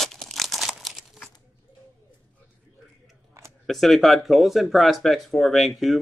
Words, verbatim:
Vasily Podkolzin prospects for Vancouver.